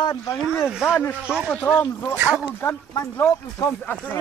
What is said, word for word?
Wann ist seine Schokotraum so arrogant, man glaubt, es kommt.